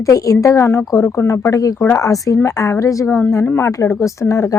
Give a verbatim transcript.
అయితే ఎంతగానో కోరుకున్నప్పటికీ కూడా ఆ సినిమా యావరేజ్గా ఉందని మాట్లాడుకొస్తున్నారు.